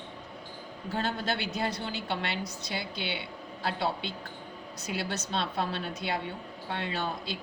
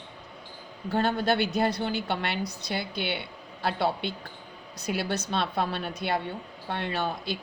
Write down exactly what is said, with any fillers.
ઘણા બધા વિદ્યાર્થીઓની કમેન્ટ્સ છે કે આ ટૉપિક સિલેબસમાં આપવામાં નથી આવ્યો, પણ એક